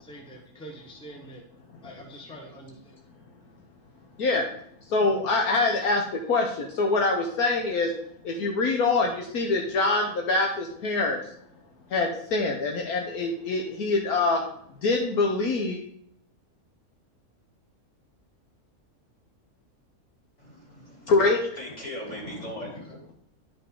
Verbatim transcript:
say that because you're saying that, like, I'm just trying to understand. Yeah, so I had to ask the question. So what I was saying is, if you read on, you see that John the Baptist's parents had sinned, and, and it, it, he had, uh, didn't believe. Great. I think Kale may be going.